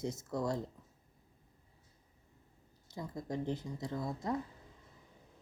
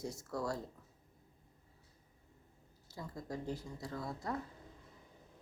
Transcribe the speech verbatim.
చేసుకోవాలి. చంక కట్ చేసిన తర్వాత